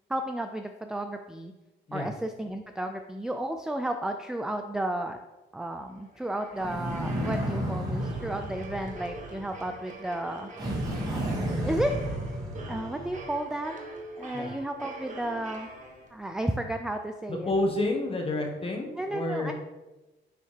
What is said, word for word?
helping out with the photography or Yeah. assisting in photography, you also help out throughout the um throughout the what do you call this? Throughout the event, like you help out with the is it uh, what do you call that? Uh, Yeah. you help out with the I, I forgot how to say The it. posing, the directing, No, no, no. I, or